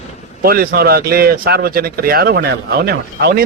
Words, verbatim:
ಪೊಲೀಸ್ನವರಾಗ್ಲಿ ಸಾರ್ವಜನಿಕರು ಯಾರು ಹೊಣೆ ಅಲ್ಲ, ಅವನೇ ಹೊಣೆ. ಅವನಿಂದ